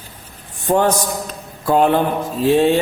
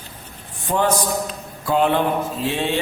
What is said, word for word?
First column A